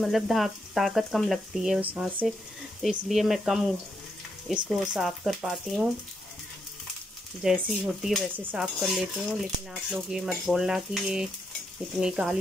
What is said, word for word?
मतलब ताकत कम लगती है उस हाथ से, तो इसलिए मैं कम इसको साफ़ कर पाती हूँ। जैसी होती है वैसे साफ़ कर लेती हूँ। लेकिन आप लोग ये मत बोलना कि ये इतनी काली